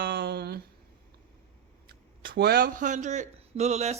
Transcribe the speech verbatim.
um twelve hundred, a little less